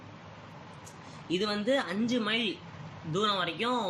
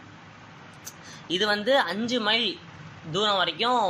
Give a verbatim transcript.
இது வந்து அஞ்சு மைல் தூரம் வரைக்கும்